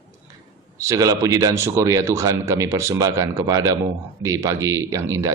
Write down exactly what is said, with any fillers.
Segala puji dan syukur ya Tuhan kami persembahkan kepadamu di pagi yang indah